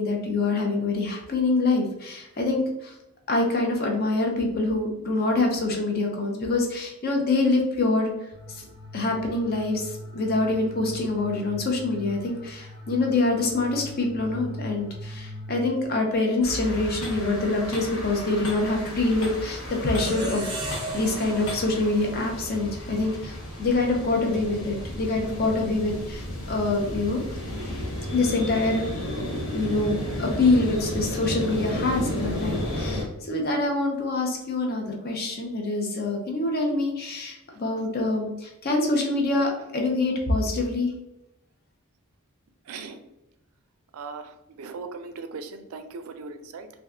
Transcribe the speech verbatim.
that you are having a very happening life. I think I kind of admire people who do not have social media accounts, because you know they live pure s- happening lives without even posting about it on social media. I think you know they are the smartest people on earth. And I think our parents' generation were the luckiest because they did not have to deal with the pressure of these kind of social media apps, and I think they kind of got away with it. They kind of got away with uh, you know this entire you know appeal which this social media has in our time. So with that, I want to ask you another question. That is, uh, can you tell me about um, can social media educate positively? Uh, Before coming to the question, thank you for your insight.